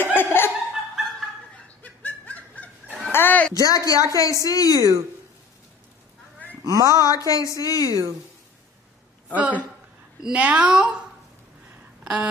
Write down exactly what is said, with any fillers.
Hey, Jackie, I can't see you. Ma, I can't see you. Okay. So now, um,